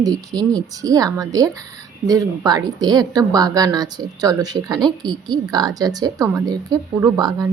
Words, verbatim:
দেখিয়ে নিচ্ছি আমাদের বাড়িতে একটা বাগান আছে। চলো সেখানে কি কি গাছ আছে তোমাদেরকে পুরো বাগান